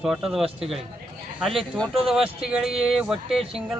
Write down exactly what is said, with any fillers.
ತೋಟದ ವಸ್ತುಗಳಿಗೆ ಅಲ್ಲಿ ತೋಟದ ವಸ್ತುಗಳಿಗೆ ಒಟ್ಟೆ ಸಿಂಗಲ್